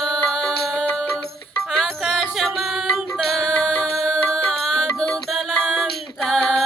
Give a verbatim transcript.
ఆకాశమంతా